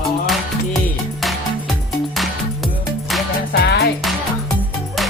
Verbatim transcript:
สองทีมือเลี้ยวไปทางซ้าย